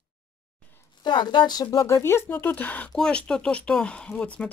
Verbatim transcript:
Так, дальше благовест. Ну, тут кое-что, то, что... Вот, смотрите.